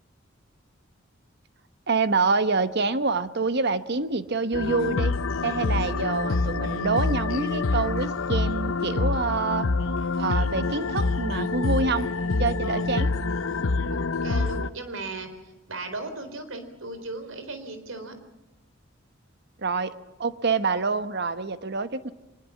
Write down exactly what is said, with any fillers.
Ê bà ơi, giờ chán quá, tôi với bà kiếm gì chơi vui vui đi. Ê, hay là giờ tụi mình đố nhau mấy cái câu quiz game kiểu ờ, ờ, về kiến thức mà vui vui không? Chơi cho đỡ chán. Ok, nhưng mà bà đố tôi trước đi, tôi chưa nghĩ ra gì hết trơn á. Rồi, ok bà luôn. Rồi bây giờ tôi đố trước.